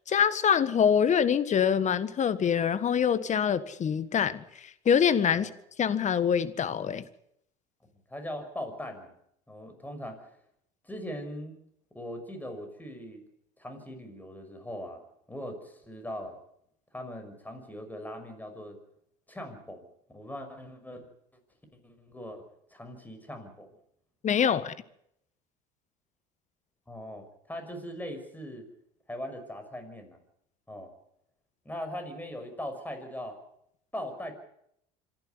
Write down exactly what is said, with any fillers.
加蒜头我就已经觉得蛮特别了，然后又加了皮蛋，有点难想象它的味道诶。它叫爆蛋啊。然后通常之前我记得我去长崎旅游的时候啊，我有吃到他们长崎有个拉面叫做呛否，我不知道你有没有听过长崎呛否。没有诶。哦，它就是类似台湾的杂菜面呐、哦，那它里面有一道菜就叫爆蛋